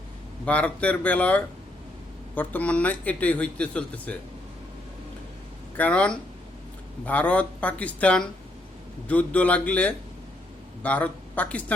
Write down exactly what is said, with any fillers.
ভারতের বেলায় বর্তমানে এটাই হইতে চলতেছে। কারণ ভারত পাকিস্তান যুদ্ধ লাগলে ভারত পাকিস্তান